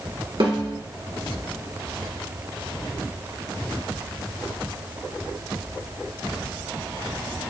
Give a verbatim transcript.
(no speech)